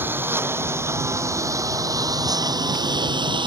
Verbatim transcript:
(no speech)